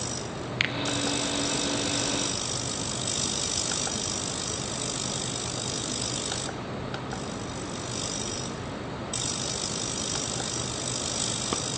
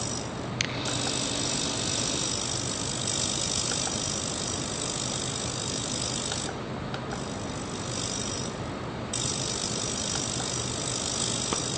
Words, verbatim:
(no speech)